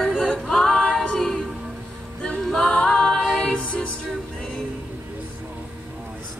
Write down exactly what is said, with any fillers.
The party that my sister paid.